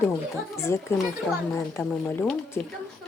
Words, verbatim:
Думайте, з якими фрагментами малюнків